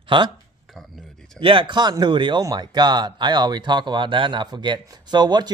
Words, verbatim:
Huh? Continuity. Technique. Yeah, continuity. Oh my God. I always talk about that and I forget. So what you